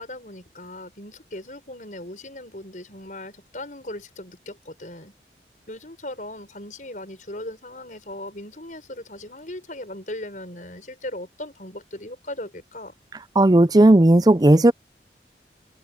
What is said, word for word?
하다 보니까 민속 예술 공연에 오시는 분들이 정말 적다는 거를 직접 느꼈거든. 요즘처럼 관심이 많이 줄어든 상황에서 민속 예술을 다시 활기차게 만들려면은 실제로 어떤 방법들이 효과적일까? 어 요즘 민속 예술